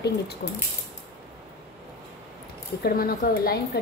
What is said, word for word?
Cutting ఇచ్చుకోండి. ఇక్కడ మనం ఒక లైన్